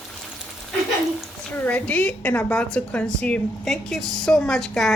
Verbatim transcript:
It's ready and about to consume. Thank you so much, guys.